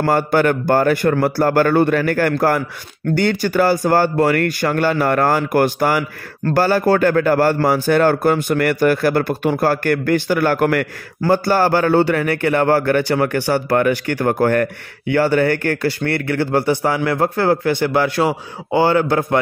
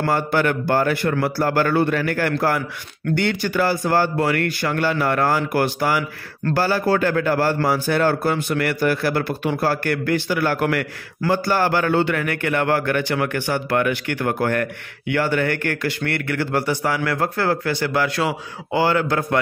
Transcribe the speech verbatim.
पर बारिश और मतलाबरलूद रहने का इम्कान। दीर, चित्राल, सवात, बोनी, शांगला, नारान, कोस्तान, बालाकोट, एबटाबाद, मानसहरा और कुरम समेत खैबर पख्तूनख्वा के बेशतर इलाकों में मतलाबरलूद रहने के अलावा गरज चमक के साथ बारिश की तवक्को है। याद रहे कि कश्मीर, गिलगित बल्तिस्तान में वक्फे वक्फे से बारिशों और बर्फबारी